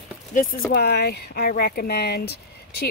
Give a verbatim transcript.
this is why I recommend